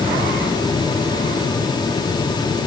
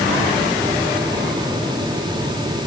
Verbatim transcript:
(no speech)